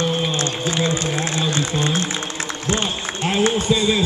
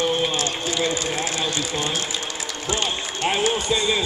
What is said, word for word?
So uh, get ready for that. That'll be fun. But I will say this.